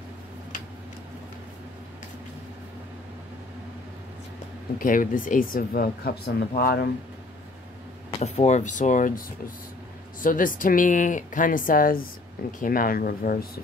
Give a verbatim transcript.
Okay, with this Ace of uh, Cups on the bottom, the Four of Swords. Was, so this to me kind of says, and came out in reverse.